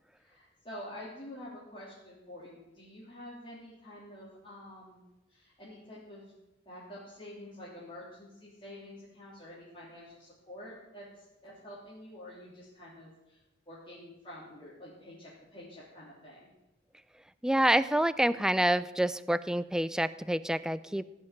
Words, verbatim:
So I do have a question for you. Do you have any kind of um any type of backup savings like emergency savings accounts or any financial support that's that's helping you, or are you just kind of working from your like paycheck to paycheck kind of thing? Yeah, I feel like I'm kind of just working paycheck to paycheck. I keep